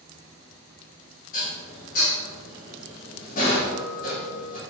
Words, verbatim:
(no speech)